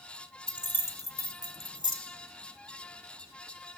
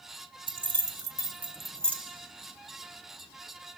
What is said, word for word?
(no speech)